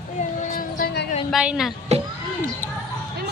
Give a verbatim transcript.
Ayan, ito yung gagawin. Bye na.